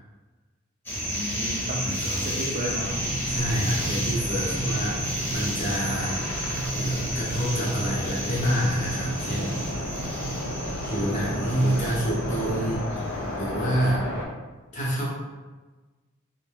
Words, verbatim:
ต้องสติ๊กเกอร์เนาะใช่ครับเซฟตี้เฟิร์สเพราะว่ามันจะกระทบกับอะไรได้บ้างนะครับเช่นผิวหนังการสูบลมหรือว่าถ้าเขา